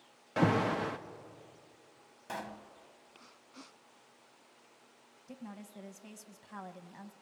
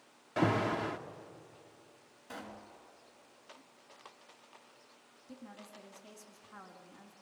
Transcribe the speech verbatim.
Dick noticed that his face was pallid and